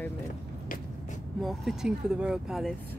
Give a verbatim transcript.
More fitting for the royal palace.